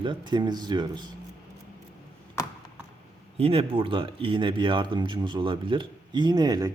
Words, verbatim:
temizliyoruz. Yine burada iğne bir yardımcımız olabilir. İğne ile